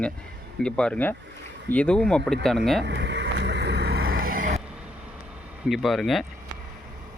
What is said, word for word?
இங்கே பாருங்கள், இதுவும் அப்படித்தானுங்க. இங்கே பாருங்கள்,